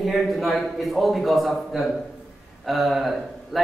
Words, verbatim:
Here tonight is all because of them. Uh, like